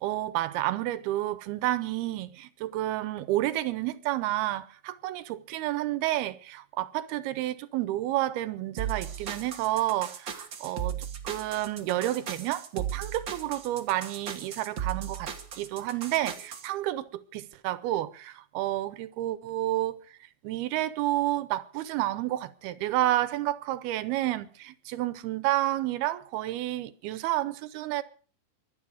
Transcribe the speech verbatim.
어 맞아. 아무래도 분당이 쪼금 오래되기는 했잖아. 학군이 좋기는 한데 아파트들이 쪼끔 노후화된 문제가 있기는 해서 어 쪼끔 여력이 되면 뭐 판교 쪽으로도 많이 이사를 가는 것 같기도 한데 판교도 또 비싸고 어 그리고 위례도 나쁘진 않은 것 같아. 내가 생각하기에는 지금 분당이랑 거의 유사한 수준의